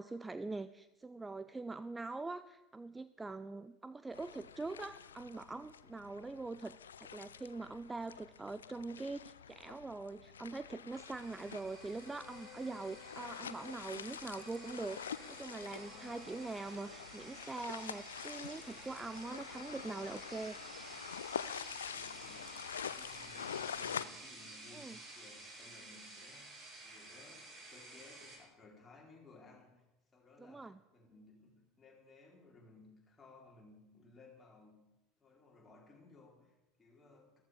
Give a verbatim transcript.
siêu thị nè. Xong rồi khi mà ông nấu á, ông chỉ cần ông có thể ướp thịt trước á, ông bỏ màu đấy vô thịt, hoặc là khi mà ông tao thịt ở trong cái chảo rồi ông thấy thịt nó săn lại rồi thì lúc đó ông bỏ dầu, à, ông bỏ màu nước màu vô cũng được. Nói chung là làm hai kiểu nào mà miễn sao mà cái miếng thịt của ông á nó thấm được màu là ok. Ừ. Rồi thái miếng vừa ăn, sau đó Đúng là rồi. mình nêm nếm rồi, rồi mình kho, mình lên màu thôi đúng không, rồi bỏ trứng vô kiểu uh,